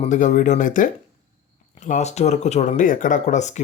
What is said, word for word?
ముందుగా వీడియోని అయితే లాస్ట్ వరకు చూడండి, ఎక్కడా కూడా స్కిప్